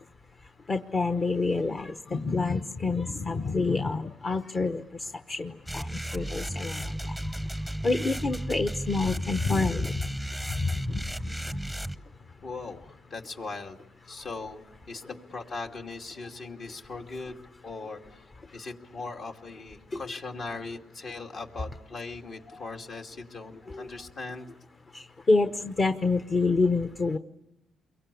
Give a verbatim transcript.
But then they realize that plants can subtly uh, alter the perception of time for those around them, or even create small temporal loops. Whoa, that's wild. So, is the protagonist using this for good, or is it more of a cautionary tale about playing with forces you don't understand? It's definitely leaning toward